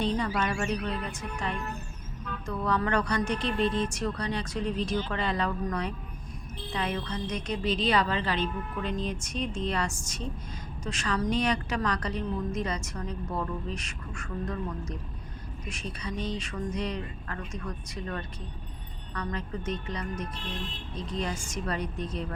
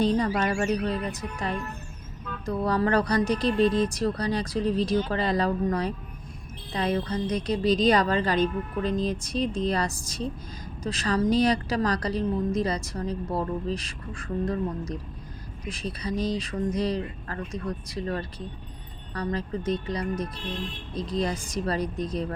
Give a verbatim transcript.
এই না বাড়াবাড়ি হয়ে গেছে তাই। তো আমরা ওখান থেকে বেরিয়েছি, ওখানে অ্যাকচুয়ালি ভিডিও করা অ্যালাউড নয়, তাই ওখান থেকে বেরিয়ে আবার গাড়ি বুক করে নিয়েছি, দিয়ে আসছি। তো সামনেই একটা মা কালীর মন্দির আছে, অনেক বড়, বেশ খুব সুন্দর মন্দির। তো সেখানেই সন্ধ্যের আরতি হচ্ছিল আর কি, আমরা একটু দেখলাম, দেখে এগিয়ে আসছি বাড়ির দিকে। এবার